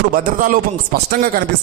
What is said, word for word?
భద్రతా లోపం స్పష్టంగా కనిపిస్తుంది.